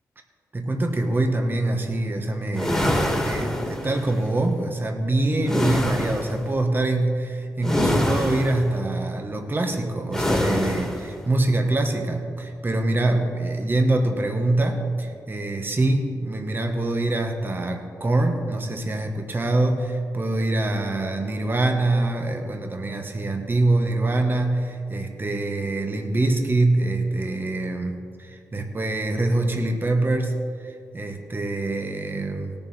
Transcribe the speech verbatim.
Te cuento que voy también así, o sea, me, eh, tal como vos, o sea, bien, bien variado, o sea, puedo estar en, incluso puedo ir hasta lo clásico, o sea, de, de música clásica, pero mira, eh, yendo a tu pregunta, eh, sí, mi- mira, puedo ir hasta Korn, no sé si has escuchado, puedo ir a Nirvana, eh, bueno, también así antiguo, Nirvana, este, Limp Bizkit, este... Después Red Hot Chili Peppers, este,